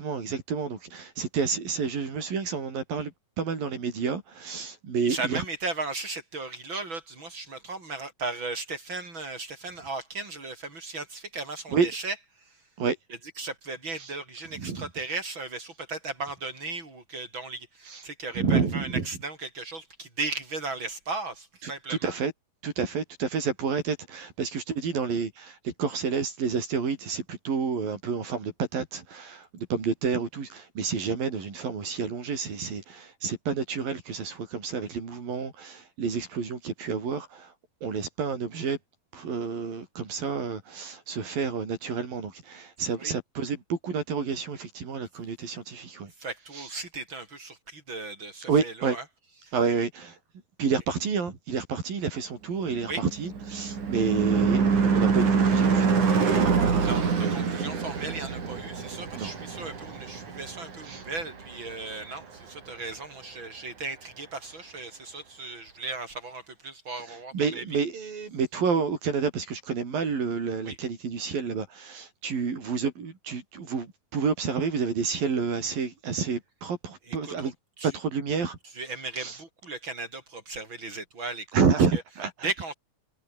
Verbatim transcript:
exactement. Donc, c'était assez, c'est- je, je me souviens que ça, on en a parlé pas mal dans les médias, mais Ça a il y a, même été avancé, cette théorie-là, là, dis-moi si je me trompe, mar- par euh, Stephen, euh, Stephen Hawking, le fameux scientifique avant son oui, décès. ouais, Il a dit que ça pouvait bien être d'origine extraterrestre, un vaisseau peut-être abandonné ou que dont les, tu sais, qu'il aurait pu arriver un accident ou quelque chose, puis qui dérivait dans l'espace, tout tout, tout à simplement. fait, tout à fait, tout à fait. Ça pourrait être, parce que je te dis, dans les, les corps célestes, les astéroïdes, c'est plutôt euh, un peu en forme de patate, de pommes de terre ou tout, mais c'est jamais dans une forme aussi allongée. C'est, c'est, c'est pas naturel que ça soit comme ça avec les mouvements, les explosions qu'il y a pu avoir. On laisse pas un objet euh, comme ça euh, se faire euh, naturellement. Donc ça, Oui. ça posait beaucoup d'interrogations effectivement à la communauté scientifique. Ouais. Fait que toi aussi, t'étais un peu surpris de, de ce Oui, fait-là, oui. hein? Ah oui, oui. Puis il est reparti, hein. Il est reparti, il a fait son tour et il est Oui. reparti. Mais on n'a pas eu de conclusion finalement. Non, de conclusion formelle, il n'y en a pas eu, c'est ça, parce que je Non. suis ça un peu, je suivais ça un peu aux nouvelles, puis euh, non, c'est ça, t'as raison, moi je- j'ai été intrigué par ça, je- c'est ça, tu- je voulais en savoir un peu plus, voir, voir ton Mais, avis. mais, mais toi au Canada, parce que je connais mal le- la, la Oui. qualité du ciel là-bas, tu, vous, ob- tu, tu- vous pouvez observer, vous avez des ciels assez, assez propres, peu- Écoute, avec pas tu, trop de lumière. tu aimerais beaucoup le Canada pour observer les étoiles, écoute, parce que dès qu'on